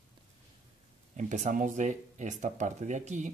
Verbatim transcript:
Empezamos de esta parte de aquí